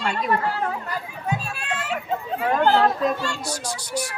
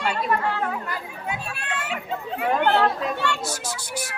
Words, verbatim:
मागे